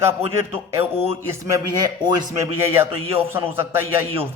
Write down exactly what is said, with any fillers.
का अपोजिट, तो ओ इसमें भी है, ओ इसमें भी है, या तो ये ऑप्शन हो सकता है या ये हो सकता है।